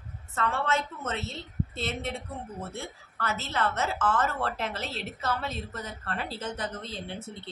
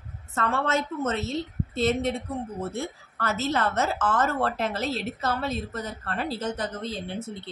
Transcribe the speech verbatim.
சமவாய்ப்பு முறையில் தேர்ந்தெடுக்கும் போது அதில் அவர் ஆறு ஓட்டங்களை எடுக்காமல் இருப்பதற்கான நிகழ்தகவு என்னன்னு சொல்லி